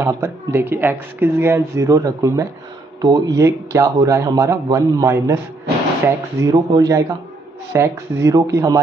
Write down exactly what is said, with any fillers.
यहाँ पर देखिए एक्स की जगह ज़ीरो रखूँ मैं तो ये क्या हो रहा है हमारा वन माइनस सेक ज़ीरो हो जाएगा। सेक ज़ीरो की हमारी